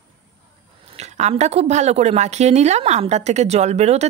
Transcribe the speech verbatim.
আমটা খুব ভালো করে মাখিয়ে নিলাম। আমটার থেকে জল বেরোতে